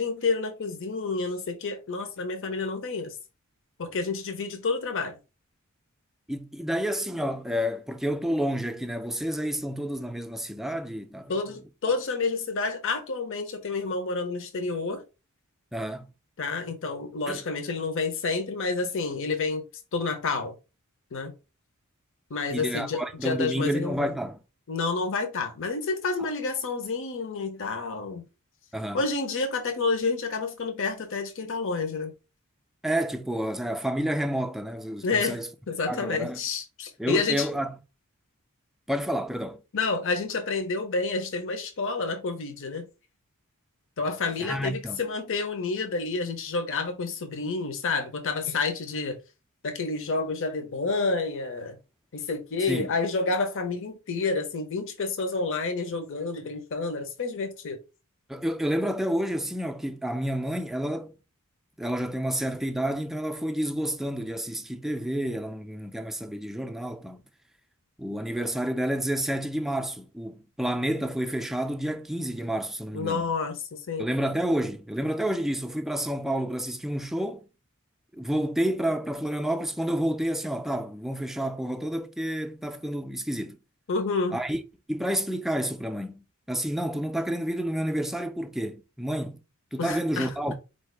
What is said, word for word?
inteiro na cozinha, não sei o quê. Nossa, na minha família não tem isso. Porque a gente divide todo o trabalho. E, e daí assim, ó, é, porque eu tô longe aqui, né? Vocês aí estão todos na mesma cidade? Tá? Todos, todos na mesma cidade. Atualmente eu tenho um irmão morando no exterior. Ah. Tá? Então, logicamente, ele não vem sempre, mas assim, ele vem todo Natal, né? Mas e assim, agora, dia, então, dia das domingo ele não vai estar. Tá. Não, não vai estar. Tá. Mas a gente sempre faz uma ligaçãozinha e tal. Uhum. Hoje em dia, com a tecnologia, a gente acaba ficando perto até de quem tá longe, né? É, tipo, a família remota, né? Os, é, exatamente. Eu, e a gente... eu, a... Pode falar, perdão. Não, a gente aprendeu bem, a gente teve uma escola na Covid, né? Então a família ah, teve então. que se manter unida ali, a gente jogava com os sobrinhos, sabe? Botava site de, daqueles jogos de Alemanha, não sei o quê. Sim. Aí jogava a família inteira, assim, vinte pessoas online jogando, brincando, era super divertido. Eu, eu lembro até hoje, assim, ó, que a minha mãe, ela, ela já tem uma certa idade, então ela foi desgostando de assistir T V, ela não, não quer mais saber de jornal e tal. O aniversário dela é dezessete de março. O planeta foi fechado dia quinze de março, se eu não me engano. Nossa, sim. Eu lembro até hoje. Eu lembro até hoje disso. Eu fui para São Paulo para assistir um show, voltei para Florianópolis. Quando eu voltei, assim, ó, tá, vamos fechar a porra toda porque tá ficando esquisito. Uhum. Aí, e para explicar isso para mãe, assim, não, tu não tá querendo vir no meu aniversário por quê? Mãe, tu tá vendo o jornal?